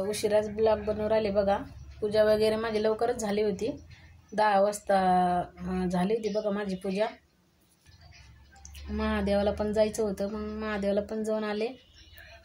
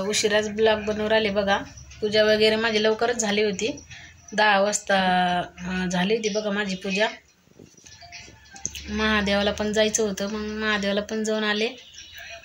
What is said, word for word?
उशिराच blog बनवून राहिले बघा. पूजा वगैरे माझी लवकरच झाली होती, दहा वाजता झाली होती बघा माझी पूजा. महादेवाला पण जायचं होतं, मग महादेवाला पण जाऊन आले.